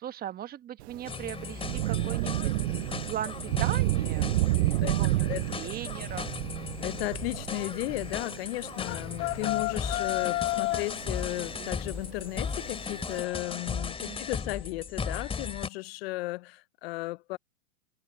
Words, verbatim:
Слушай, а может быть мне приобрести какой-нибудь план питания какого-нибудь Это тренера? Это отличная идея, да, конечно. м, Ты можешь э, посмотреть э, также в интернете какие-то м, какие-то советы, да, ты можешь э, э,